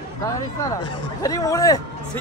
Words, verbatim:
Jangan di sana. Jadi boleh.